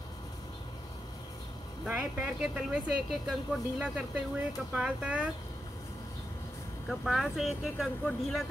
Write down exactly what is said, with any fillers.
दाएं पैर के तलवे से एक एक अंग को ढीला करते हुए कपाल तक, कपाल से एक एक अंग को ढीला